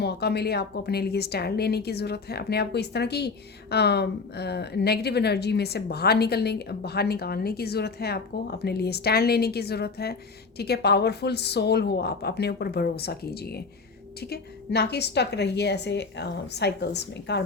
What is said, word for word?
मौका मिले आपको अपने लिए स्टैंड लेने की ज़रूरत है। अपने आप को इस तरह की नेगेटिव एनर्जी में से बाहर निकलने बाहर निकालने की ज़रूरत है। आपको अपने लिए स्टैंड लेने की ज़रूरत है। ठीक है, पावरफुल सोल हो आप, अपने ऊपर भरोसा कीजिए। ठीक है, ना कि स्टक रहिए ऐसे साइकिल्स में।